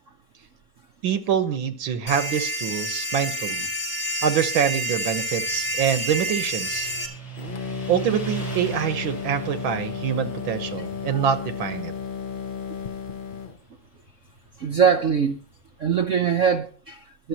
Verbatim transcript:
People need to have these tools mindfully, understanding their benefits and limitations. Ultimately, A I should amplify human potential and not define it. Exactly. And looking ahead,